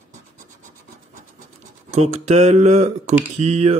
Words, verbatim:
Cocktail, coquille,